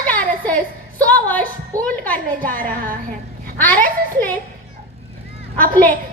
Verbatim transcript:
RSS सौ वर्ष पूर्ण करने जा रहा है। आरएसएस ने अपने